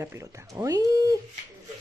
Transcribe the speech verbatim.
La pelota. ¡Uy!